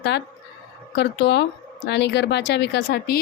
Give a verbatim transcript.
करतो आणि गर्भाच्या विकासासाठी